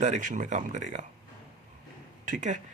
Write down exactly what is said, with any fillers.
Direction में काम करेगा। ठीक है।